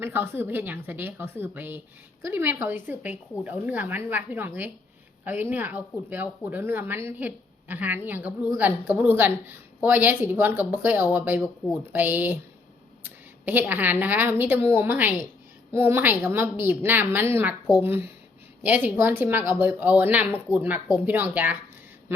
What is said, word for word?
มันเขาซื้อไปเห็นอย่างเสด็จเขาซื้อไปก็ที่แม่เขาซื้อไปขูดเอาเนื้อมันวะพี่น้องเอ้ยเขาเนื้อเอาขูดไปเอาขูดเอาเนื้อมันเห็ดอาหารอย่างกับรู้กันกับรู้กันเพราะว่ายายสิริพรกับบ่เคยเอาไปขูดไปไปเห็ดอาหารนะคะมีแต่มัวมาให้มัวมาให้กับมาบีบน้ำมันหมักผมยายสิริพรที่มักเอาไปเอาน้ำมะกรูดหมักผมพี่น้องจ้า